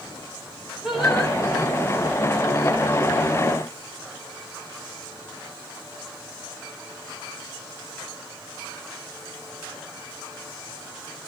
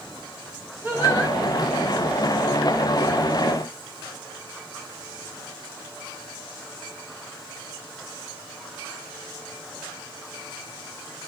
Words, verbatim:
(no speech)